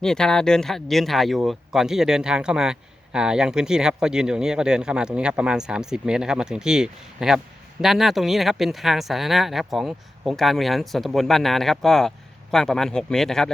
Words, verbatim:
นี่ธาราเดินยืนถ่ายอยู่ก่อนที่จะเดินทางเข้ามาอ่ายังพื้นที่นะครับก็ยืนอยู่ตรงนี้ก็เดินเข้ามาตรงนี้ครับประมาณสามสิบเมตรนะครับมาถึงที่นะครับด้านหน้าตรงนี้นะครับเป็นทางสาธารณะนะครับขององค์การบริหารส่วนตำบลบ้านนานะครับก็กว้างประมาณหกเมตรนะครับ